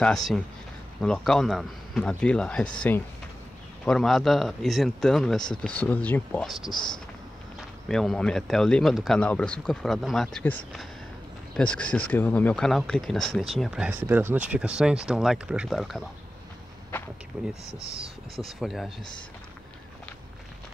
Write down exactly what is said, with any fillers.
tá assim no local, na, na vila recém-formada, isentando essas pessoas de impostos. Meu nome é Theo Lima, do canal Brazuca Fora da Matrix. Peço que se inscrevam no meu canal, clique na sinetinha para receber as notificações, dê um like para ajudar o canal. Olha que bonitas essas, essas folhagens.